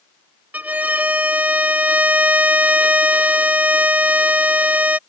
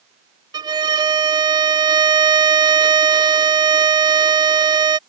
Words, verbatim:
(no speech)